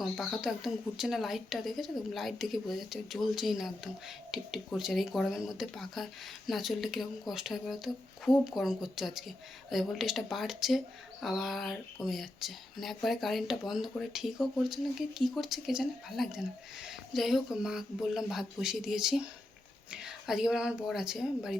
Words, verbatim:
পাখা তো একদম ঘুরছে না, লাইটটা দেখেছো তো, লাইট দেখে বোঝা যাচ্ছে জ্বলছেই না, একদম টিপটিপ করছে। আর এই গরমের মধ্যে পাখা না চললে কীরকম কষ্ট হয় বলো তো, খুব গরম করছে আজকে। আর ভোল্টেজটা বাড়ছে আবার কমে যাচ্ছে, মানে একবারে কারেন্টটা বন্ধ করে ঠিকও করছে না, কি কী করছে কে জানে, ভালো লাগছে না। যাই হোক, মা বললাম ভাত বসিয়ে দিয়েছি। আজকে আবার আমার বর আছে বাড়িতে।